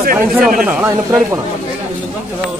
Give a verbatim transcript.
பின்னாடி போனா